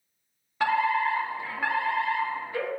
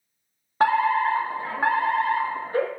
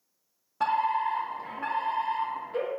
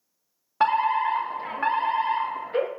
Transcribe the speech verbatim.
(no speech)